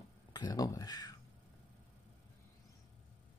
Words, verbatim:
Quero, velho.